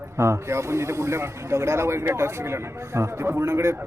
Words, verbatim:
तेव्हा पण तिथे कुठल्या दगडाला वगैरे टच केलं ना ते पूर्णकडे